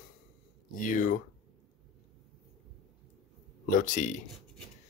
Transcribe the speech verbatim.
U, no T.